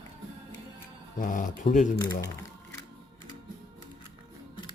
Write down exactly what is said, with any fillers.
자, 돌려줍니다.